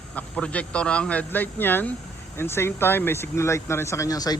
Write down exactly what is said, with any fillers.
Naka-projector ang headlight niyan. And same time, may signal light na rin sa kanyang side